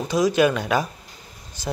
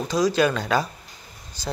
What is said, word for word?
thứ trơn này đó.